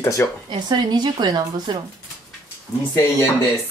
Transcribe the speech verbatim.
貸しよう。え、それにじゅっこでなんぼするん？にせんえんです。